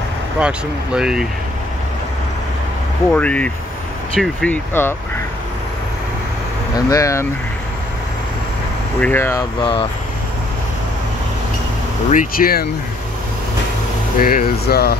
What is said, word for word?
approximately forty-two feet up. And then we have uh, the reach in is uh,